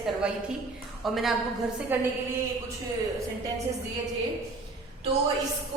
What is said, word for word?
करवाई थी और मैंने आपको घर से करने के लिए कुछ सेंटेंसेस दिए थे, तो इसको